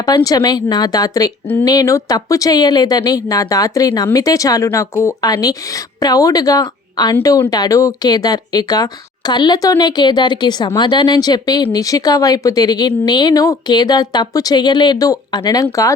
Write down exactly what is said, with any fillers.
ప్రపంచమే నా దాత్రి, నేను తప్పు చేయలేదని నా దాత్రి నమ్మితే చాలు నాకు అని ప్రౌడ్గా అంటూ ఉంటాడు కేదార్. ఇక కళ్ళతోనే కేదార్కి సమాధానం చెప్పి నిషిక వైపు తిరిగి నేను కేదార్ తప్పు చేయలేదు అనడం కాదు,